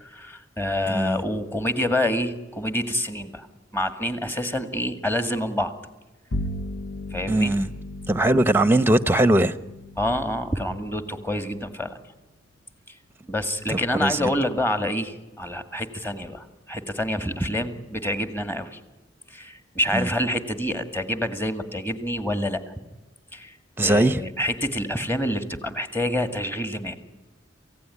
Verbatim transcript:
آه وكوميديا بقى ايه، كوميديا السنين بقى مع اتنين اساسا ايه ألذ من بعض. فاهمني؟ امم. طب حلو، كانوا عاملين دويتو حلو يعني. اه اه كانوا عاملين دوتو كويس جدا فعلا يعني. بس طب لكن انا عايز كويس اقول لك جدا. بقى على ايه، على حتة تانية بقى، حتة تانية في الافلام بتعجبني انا قوي. مش عارف هل الحتة دي تعجبك زي ما بتعجبني ولا لا. زي. آه، حتة الافلام اللي بتبقى محتاجة تشغيل دماغ.